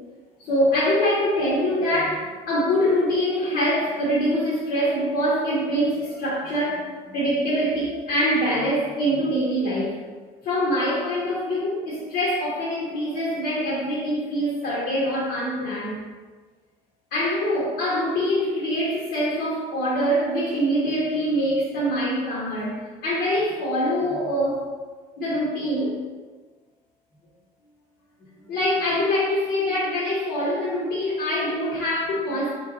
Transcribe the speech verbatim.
So I would like to tell you that a good routine helps reduce stress because it brings structure, predictability, and balance into daily life. From my point of view, stress often increases when everything feels certain or unplanned. And you know, a routine creates a sense of order which immediately makes the mind calmer. And when I follow uh, the routine, like I would like to say that when I follow the routine, I don't have to constantly